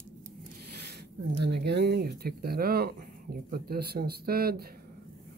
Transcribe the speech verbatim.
And then again, you take that out, you put this instead.